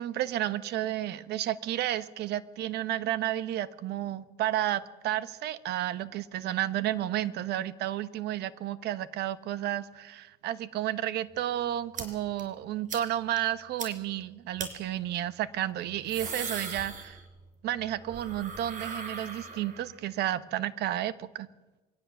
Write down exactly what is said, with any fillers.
me impresiona mucho de, de Shakira es que ella tiene una gran habilidad como para adaptarse a lo que esté sonando en el momento. O sea, ahorita último ella como que ha sacado cosas así como en reggaetón, como un tono más juvenil a lo que venía sacando. Y, y es eso, ella maneja como un montón de géneros distintos que se adaptan a cada época.